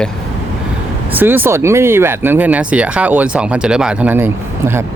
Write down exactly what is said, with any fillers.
ซื้อสดไม่มีแวตนะเพื่อนนะเสียค่าโอน สองพันเจ็ดร้อย บาทเท่านั้นเองนะครับ